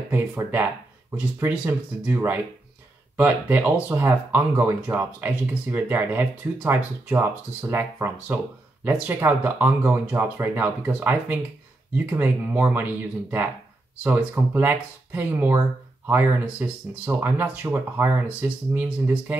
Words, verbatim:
paid for that, which is pretty simple to do, right? But they also have ongoing jobs. As you can see right there, they have two types of jobs to select from. So let's check out the ongoing jobs right now, because I think you can make more money using that. So it's complex, pay more, hire an assistant. So I'm not sure what hire an assistant means in this case.